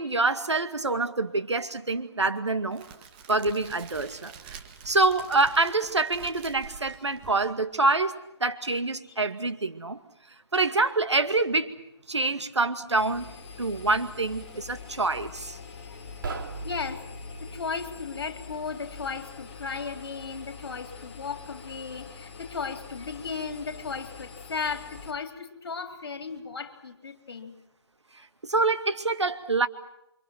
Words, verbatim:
yourself is one of the biggest thing rather than no forgiving others. So uh, I'm just stepping into the next segment called the choice that changes everything. No, for example, every big change comes down to one thing: is a choice. Yes, the choice to let go, the choice to try again, the choice to walk away, the choice to begin, the choice to accept, the choice to stop fearing what people think. So like it's like a